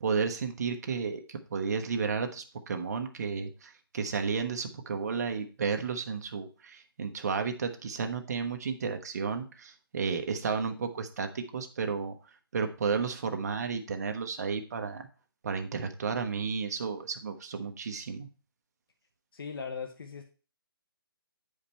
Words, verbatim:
poder sentir que, que podías liberar a tus Pokémon que, que salían de su Pokébola y verlos en su, en su hábitat. Quizá no tenían mucha interacción, eh, estaban un poco estáticos, pero, pero poderlos formar y tenerlos ahí para, para interactuar a mí, eso, eso me gustó muchísimo. Sí, la verdad es que sí